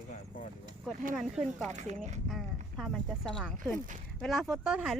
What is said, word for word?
กดให้มันขึ้นกรอบสีนี้อ่าภาพมันจะสว่างขึ้นเวลาโฟโต้ถ่าย